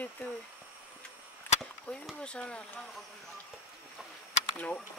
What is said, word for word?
Itu. Koy ko sana. No.